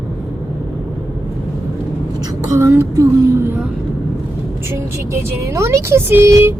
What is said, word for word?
Çok karanlık görünüyor ya. Çünkü gecenin on ikisi.